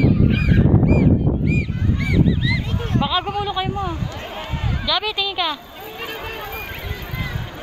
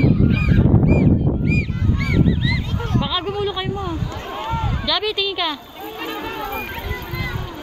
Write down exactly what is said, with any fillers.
Baka gumulo kayo mo. Gabi, tingin ka.